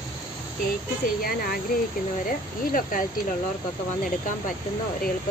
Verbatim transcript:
cake ചെയ്യാൻ ആഗ്രഹിക്കുന്നവർ ഈ ലൊക്കാലിറ്റിയിലുള്ളവർക്കൊക്കെ വന്നെടുക്കാൻ പറ്റുന്ന ഒരു എളുപ്പ